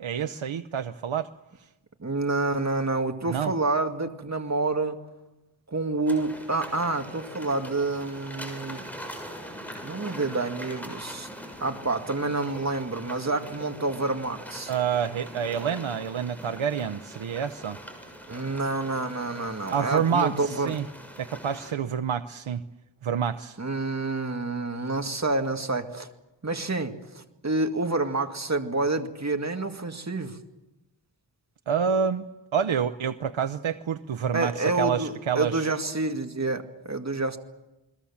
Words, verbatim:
É esse aí que estás a falar? Não, não, não. Eu estou a Não? falar de que namora com o. Ah, ah, estou a falar de. hum, Não é de amigos. Ah pá, também não me lembro, mas há que monta Overmax. A, He- a Helena, a Helena Targaryen, seria essa? Não, não, não, não, não. A Há que monta Vermax, Over. sim. É capaz de ser o Vermax, sim. Vermax. Hum, não sei, não sei. Mas sim, eh, Overmax é boeda pequena, é inofensivo. Ah, olha, eu, eu por acaso até curto do Vermax É, é o aquelas, do, é o do aquelas. Jacídio, é, é o do Jacídio.